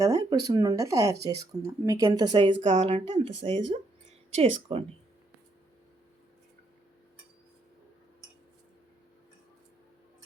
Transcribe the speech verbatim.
కదా. ఇప్పుడు సున్నుండ తయారు చేసుకుందాం. మీకు ఎంత సైజు కావాలంటే అంత సైజు చేసుకోండి.